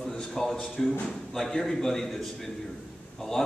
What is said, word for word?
for this college too, like everybody that's been here. A lot